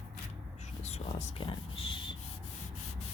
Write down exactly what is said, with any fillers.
Şurada su az gelmiş.